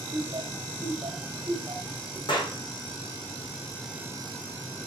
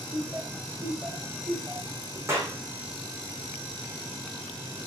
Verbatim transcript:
(no speech)